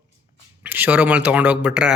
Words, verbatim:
ಶೋರೂಮಲ್ಲಿ ತೊಗೊಂಡೋಗ್ಬಿಟ್ರೆ